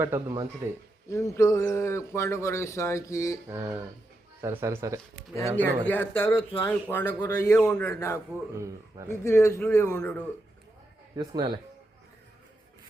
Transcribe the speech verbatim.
పెట్టద్దు మంచిది. ఇంట్లో కొండకూర స్వామికి. సరే సరే సరే చేస్తారో స్వామి కొండకూర ఏ ఉండడు, నాకు విఘ్నేశ్వరుడు ఏ ఉండడు. తీసుకున్నాలే.